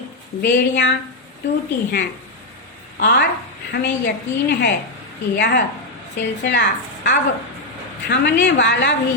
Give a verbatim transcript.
बेड़ियाँ टूटी हैं और हमें यकीन है कि यह सिलसिला अब थमने वाला भी